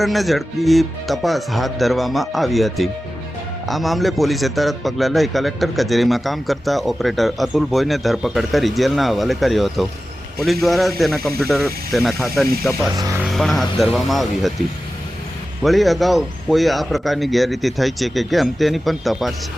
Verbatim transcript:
ને ઝડપી તપાસ હાથ ધરવામાં આવી હતી। આ મામલે પોલીસે તરત પગલાં લઈ કલેક્ટર કચેરીમાં કામ કરતા ઓપરેટર અતુલ ભોઈને ધરપકડ કરી જેલના હવાલે કર્યો હતો। પોલીસ દ્વારા તેના કમ્પ્યુટર તેના ખાતાની તપાસ પણ હાથ ધરવામાં આવી હતી। વળી અગાઉ કોઈ આ પ્રકારની ગેરરીતિ થઈ છે કે કેમ તેની પણ તપાસ